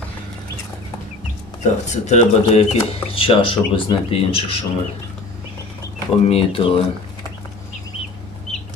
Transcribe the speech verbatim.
Так, це треба деякий час, щоб знайти інших, що ми помітили.